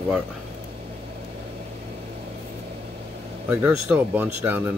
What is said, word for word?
But like, there's still a bunch down in